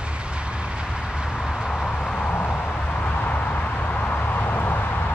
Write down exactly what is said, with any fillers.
(no speech)